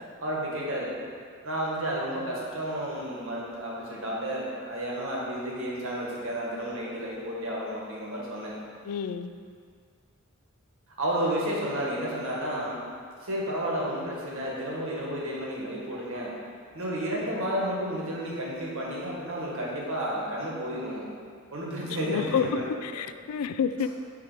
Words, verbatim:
ஆர்.பி.கே கேரு. நான் வந்துட்டு அது ரொம்ப கஷ்டம் அப்படி சொல்லி டாக்டர் ஏன்னா நான் அப்படி வந்து கேம் சேனல் வச்சிருக்கேன் அதனால நைட்டு லைவ் போட்டே ஆகணும் அப்படிங்கிற மாதிரி சொன்னேன். ம் அவர் ஒரு விஷயம் சொன்னார். என்ன சொன்னார்னா, சரி பரவாயில்ல ஒன்றும் பிரச்சனை இல்லை, தினமும் இரவு இதே மாதிரி நீங்கள் லைவ் போடுங்க, இன்னொரு இரண்டு மாதம் மட்டும் முடிஞ்சது நீ கண்டினியூ பண்ணீங்க அப்படின்னா உங்களுக்கு கண்டிப்பாக கண்ணு போயிடும், ஒன்றும் பிரச்சனை இல்லை.